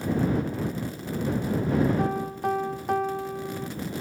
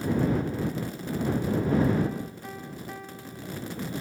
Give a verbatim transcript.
(no speech)